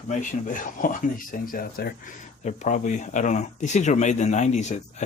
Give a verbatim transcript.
information available on these things out there. They're probably, I don't know. These things were made in the nineties. At,